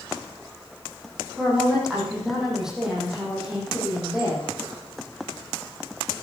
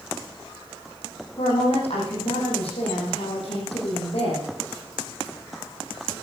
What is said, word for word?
For a moment, I could not understand how I came to be in bed.